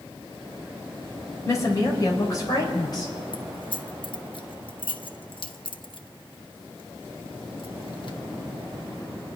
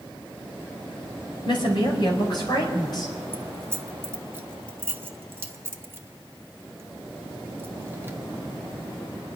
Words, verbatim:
Miss Amelia looks frightened.